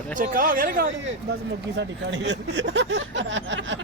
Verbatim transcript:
ਚੱਕਾ ਹੋ ਗਿਆ ਰਿਕਾਰਡ ਬਸ ਮੁੱਕੀ ਸਾਡੀ ਕਹਾਣੀ